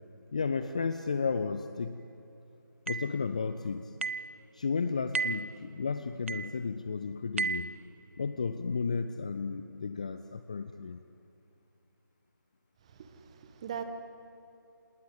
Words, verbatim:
Yeah, my friend Sarah was take, was talking about it. She went last week, last weekend, and said it was incredible. Lot of Monets and Degas, apparently. That